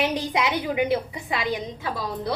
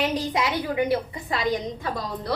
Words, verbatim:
And ఈ శారీ చూడండి ఒక్కసారి ఎంత బాగుందో.